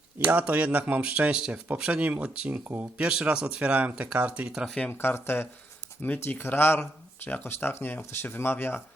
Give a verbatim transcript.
Ja to jednak mam szczęście. W poprzednim odcinku pierwszy raz otwierałem te karty i trafiłem kartę Mythic Rare, czy jakoś tak, nie wiem jak to się wymawia.